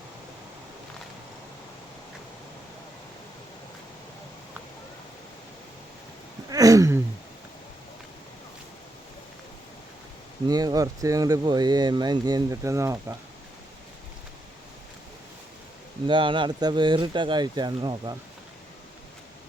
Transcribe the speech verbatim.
ഇനി കുറച്ച് അങ്ങോട്ട് പോയി കഴിയുമ്പോൾ ഇനി എന്തിട്ട് നോക്കാം. എന്താണ് അടുത്ത വേറിട്ട കാഴ്ച എന്ന് നോക്കാം.